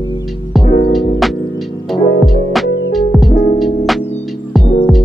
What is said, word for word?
(no speech)